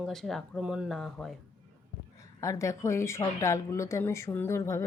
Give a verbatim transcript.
ফাঙ্গাসের আক্রমণ না হয়। আর দেখো এই সব ডালগুলোতে আমি সুন্দরভাবে